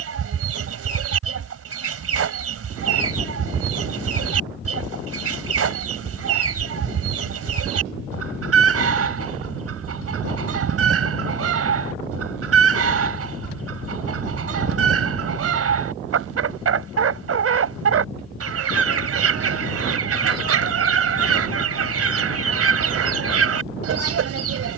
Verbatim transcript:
(no speech)